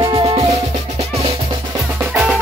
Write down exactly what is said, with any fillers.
(no speech)